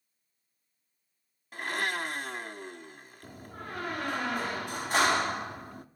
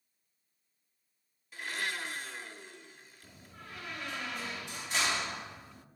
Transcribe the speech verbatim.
(no speech)